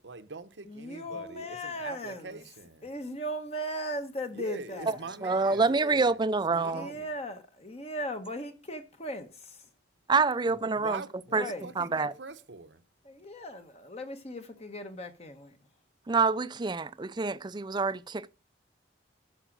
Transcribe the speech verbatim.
Like, don't kick anybody. It's an application. It's your mans that did yeah, that. It's my uh, let me reopen the room. Yeah, yeah, but he kicked Prince. I gotta reopen the room so Prince can come back. Prince for? Yeah, let me see if I can get him back in. No, we can't. We can't because he was already kicked.